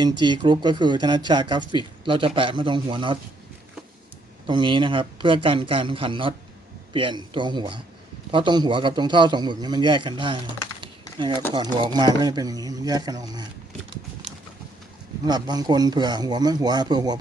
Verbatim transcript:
เอ็น จี Group ก็คือธนชชากราฟิกเราจะแปะมาตรงหัวน็อตตรงนี้นะครับเพื่อกันการขันน็อตเปลี่ยนตัวหัวเพราะตรงหัวกับตรงท่อส่งหมึกนี่มันแยกกันได้นะครับถอดหัวออกมาก็จะเป็นอย่างนี้มันแยกกันออกมาสำหรับบางคนเผื่อหัวไม่หัวเผื่อหัว